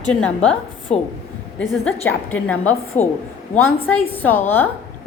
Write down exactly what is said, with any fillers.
Chapter number four. This is the chapter number four. Once I saw a